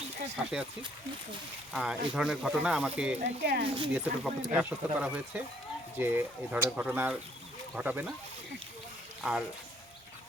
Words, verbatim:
সাথে আছি। এই ধরনের ঘটনা আমাকে বিএসএফের পক্ষ থেকে আশ্বস্ত করা হয়েছে যে এই ধরনের ঘটনা ঘটাবে না। আর